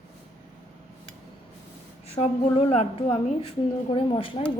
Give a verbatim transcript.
সবগুলো লাড্ডু আমি সুন্দর করে মশলায়